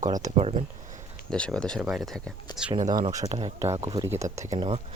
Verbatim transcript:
করাতে পারবেন দেশে বা দেশের বাইরে থেকে। স্ক্রিনে দেওয়া নকশাটা একটা কুফরি কিতাব থেকে নেওয়া।